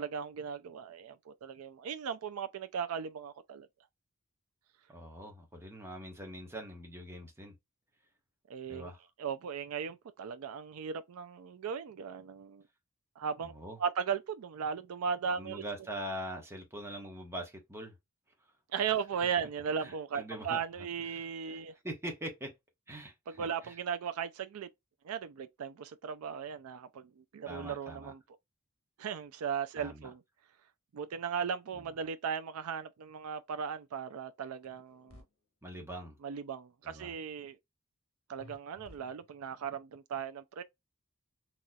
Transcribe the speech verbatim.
Talaga akong ginagawa, eh, yan po talaga yung ayun lang po yung mga pinagkakalibangan ko talaga. Oo, ako din mga minsan-minsan yung video games din. 'Di Eh, ba? opo, eh, ngayon po talaga ang hirap ng gawin gawa ng habang Oo. tumatagal po dum lalong dumadami Kumbaga sa responsi cellphone na lang magba-basketball. Ay, opo, ayan, yun na lang po kahit 'Di ba? papaano, eh 'pag wala pong ginagawa kahit saglit, kunyari break time po sa trabaho, ayan Tama, nakakapaglaro-laro tama. naman po sa Tama. cellphone. Buti na nga lang po Mm. madali tayong makahanap ng mga paraan para talagang Malibang, malibang. 'di Kasi ba? talagang ano lalo 'pag nakakaramdam tayo ng pre